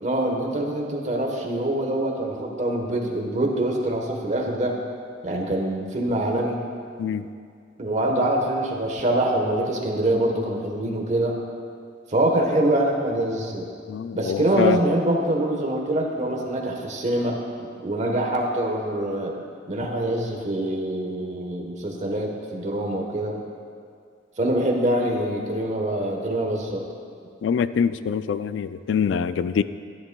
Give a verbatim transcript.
اه، انت ممكن انت ما تعرفش ان هو دوت ولا خد بيت البلوت تويست اللي حصل في الاخر ده. يعني كان فيلم عالمي. مم. وعنده عمل فيلم شبه الشبح وملاك اسكندريه برضه كانوا حلوين وكده. فهو كان حلو يعني احمد عز. آه، بس هو كريم عبد العزيز فعلا. بحبه اكتر برضه زي ما قلت لك، لو مثلا نجح في السينما ونجح اكتر من احمد عز في مسلسلات في الدراما وكده. فانا بحب يعني كريم كريم عبد العزيز أكتر. هما الاتنين بسم الله ما شاء الله يعني الاتنين جامدين.